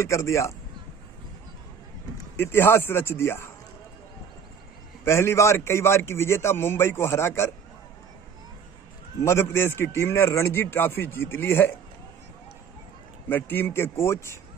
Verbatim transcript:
कर दिया, इतिहास रच दिया। पहली बार कई बार की विजेता मुंबई को हराकर मध्य प्रदेश की टीम ने रणजी ट्रॉफी जीत ली है। मैं टीम के कोच